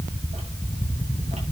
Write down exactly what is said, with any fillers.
(no speech)